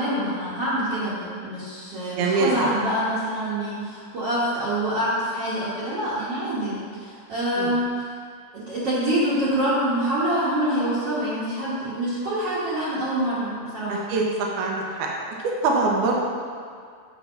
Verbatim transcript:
أيوه أنا هاعمل كده، مش مش جميل هازعل أوي. بقى مثلًا إني وقفت أو وقعت في حاجة أو كده، لأ يعني عادي. إمم. آآ الت التجديد وتكرار المحاولة هم اللي هيوصّلوا، يعني ما فيش حد مش كل حاجة بتنجح من أول مرّة بصراحة. أكيد صح عندِك حق. أكيد طبعًا برضه